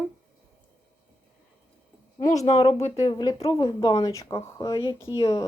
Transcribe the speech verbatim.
Можна робити в літрових баночках, які